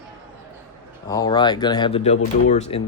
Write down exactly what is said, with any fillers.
All right, gonna have the double doors in